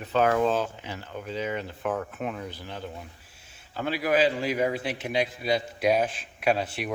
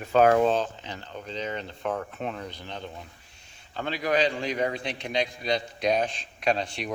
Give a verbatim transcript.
the firewall, and over there in the far corner is another one. I'm going to go ahead and leave everything connected at the dash, kind of see where